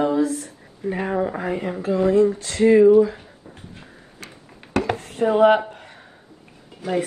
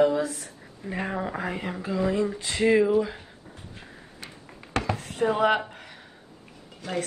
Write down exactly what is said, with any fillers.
Now I am going to fill up my